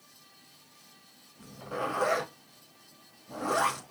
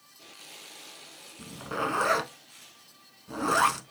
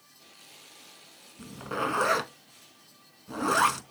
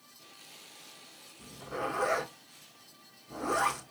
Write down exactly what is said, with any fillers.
(no speech)